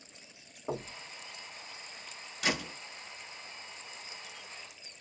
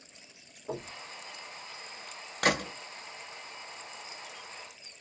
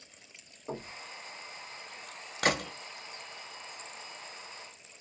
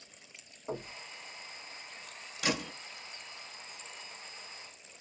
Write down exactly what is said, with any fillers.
(no speech)